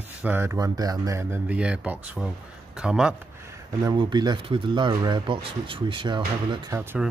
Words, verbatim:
third one down there, and then the airbox will come up, and then we'll be left with the lower airbox, which we shall have a look how to remove.